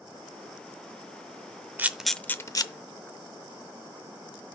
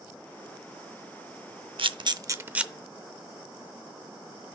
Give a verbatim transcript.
(no speech)